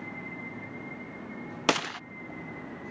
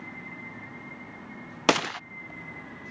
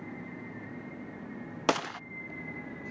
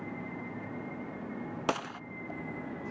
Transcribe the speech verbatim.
(no speech)